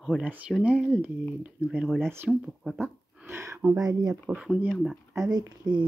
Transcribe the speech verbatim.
relationnelles, des, de nouvelles relations, pourquoi pas. On va aller approfondir bah, avec les